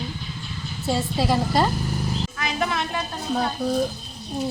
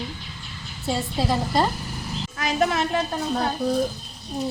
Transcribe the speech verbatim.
చేస్తే కనుక ఆయనతో మాట్లాడతాను మాకు